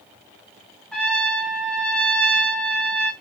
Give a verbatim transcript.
(no speech)